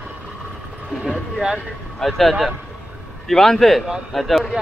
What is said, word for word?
अच्छा अच्छा, सिवान से, अच्छा।